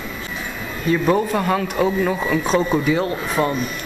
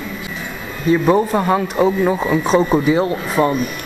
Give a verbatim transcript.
Hierboven hangt ook nog een krokodil van